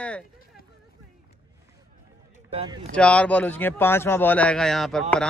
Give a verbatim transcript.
चार बॉल हो चुके हैं, पांचवा बॉल आएगा यहाँ पर।